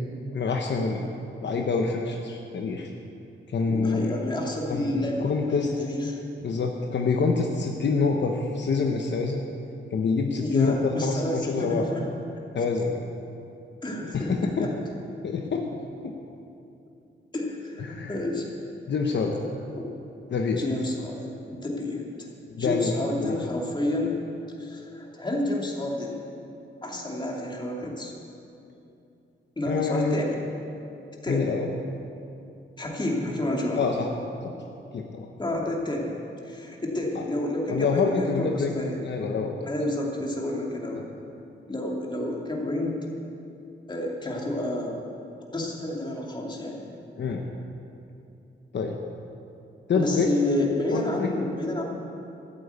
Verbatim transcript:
من أحسن اللعيبة والفينشرز في التاريخ. دي كان حقيقة من أحسن كان اللاعبين في بيكونتست. التاريخ. بالظبط، كان بيكونتست ستين نقطة في سيزون من السوازن. كان بيجيب ستين يا نقطة في بص خمس أنا ماتشات ورا بعض. افتكر توازن اه. ماشي. جيمس هاردن ده بيت. جيمس هاردن ذا بيرد. ده جيمس هاردن البيت. حرفيا. هل جيمس هاردن أحسن لاعب في الهورنتس؟ لا، بس هو التاني. يعني التاني اه حكيم حكيم عن اه صح صح صح اكيد طبعا. اه ده التاني. التاني لو لو كان طب لو كان هاردن برينت كان هو بيلعب زي كسبان. ايوه لو أنا بالظبط لسه بقول لك كده. لو لو كان برينت آه، كانت هتبقى قصة تانية تماما خالص يعني. امم طيب، تيرد بس بيك. آه، بعيدا اه بيك. عن بعيدا عن